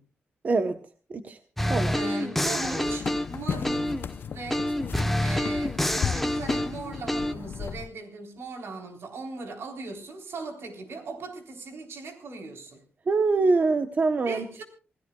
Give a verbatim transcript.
Evet. İki. Tamam. Mor lahanamızı, rendelediğimiz mor lahanamızı, onları alıyorsun. Salata gibi o patatesin içine koyuyorsun. Ha, tamam. Ve